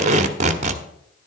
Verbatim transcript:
(no speech)